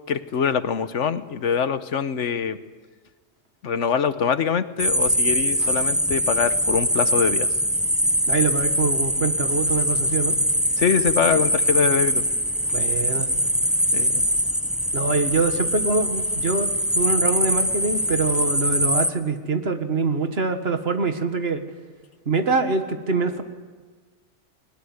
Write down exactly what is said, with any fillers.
quieres que dure la promoción y te da la opción de renovarla automáticamente o si querís solamente pagar por un plazo de días. Ahí lo pagáis como con cuenta ruta, una cosa así, ¿no? Sí, se paga con tarjeta de débito. Bueno. Sí. No, yo siempre como, yo tuve un ramo de marketing, pero lo de los ads es distinto porque tenéis muchas plataformas y siento que Meta es el que te menos